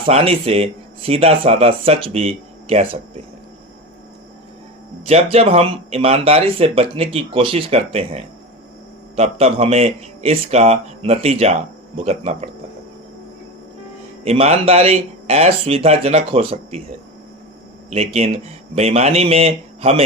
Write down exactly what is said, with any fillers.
आसानी से सीधा साधा सच भी कह सकते हैं। जब जब हम ईमानदारी से बचने की कोशिश करते हैं तब तब हमें इसका नतीजा भुगतना पड़ता है। ईमानदारी असुविधाजनक हो सकती है, लेकिन बेईमानी में हमें